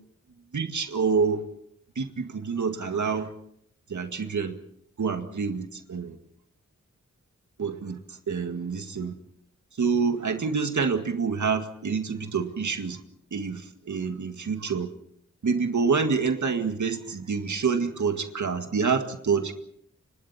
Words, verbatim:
rich or big people do not allow their children go and play with um with um dis thing. So I think those kind of people will have a little bit of issues if in in future maybe, but when they enter university they will surely touch grass, they have to touch